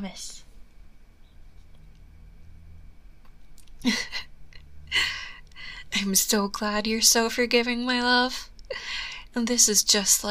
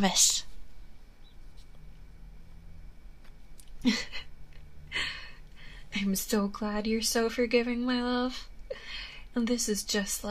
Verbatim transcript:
Miss. I'm so glad you're so forgiving, my love. And this is just like